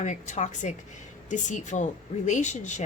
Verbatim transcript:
toxic, deceitful relationship.